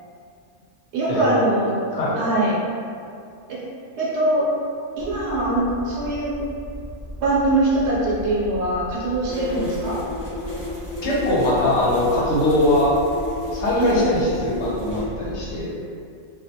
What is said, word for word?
よくあるの。はい。はい。え、えっと、今、そういうバンドの人たちっていうのは活動してるんですか？結構まだ、あの、活動は、再開戦士というバンドもあったりして、